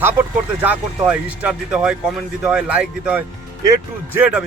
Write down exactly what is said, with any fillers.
support করতে যা করতে হয়, স্টার দিতে হয়, কমেন্ট দিতে হয়, লাইক দিতে হয়, এ টু জেড আমি